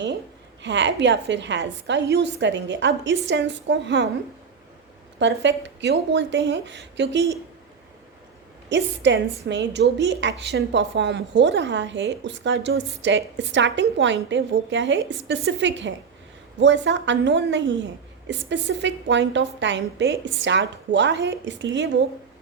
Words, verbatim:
Have या फिर has का यूज़ करेंगे। अब इस टेंस को हम परफेक्ट क्यों बोलते हैं? क्योंकि इस टेंस में जो भी एक्शन परफॉर्म हो रहा है उसका जो स्टार्टिंग पॉइंट है वो क्या है? स्पेसिफिक है, वो ऐसा अननोन नहीं है, स्पेसिफिक पॉइंट ऑफ टाइम पे स्टार्ट हुआ है, इसलिए वो